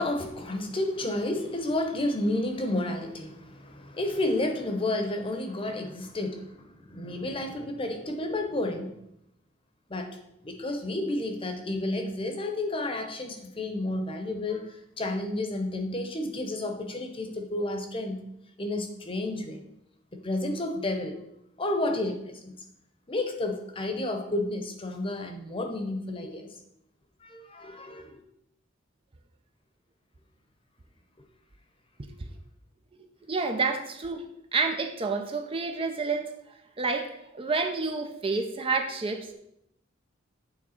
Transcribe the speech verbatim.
of constant choice is what gives meaning to morality. If we lived in a world where only God existed, maybe life would be predictable but boring. But because we believe that evil exists, I think our actions to feel more valuable, challenges and temptations gives us opportunities to prove our strength in a strange way. The presence of devil or what he represents makes the idea of goodness stronger and more meaningful, I guess. Yeah, that's true. And it's also create resilience. Like when you face hardships,